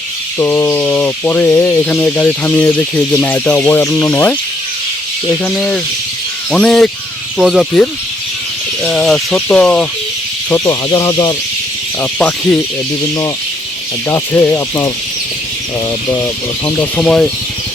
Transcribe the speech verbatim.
তো পরে এখানে গাড়ি থামিয়ে দেখি যে না, এটা অভয়ারণ্য নয়। তো এখানে অনেক প্রজাতির শত শত হাজার হাজার পাখি বিভিন্ন গাছে আপনার সন্ধ্যার সময়